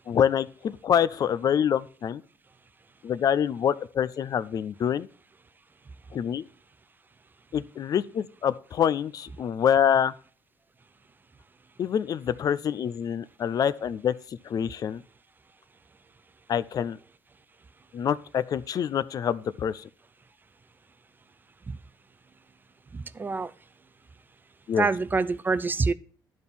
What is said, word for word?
When I keep quiet for a very long time regarding what a person has been doing to me, it reaches a point where even if the person is in a life and death situation, I can not I can choose not to help the person. Wow. That's Yes. because the court is still.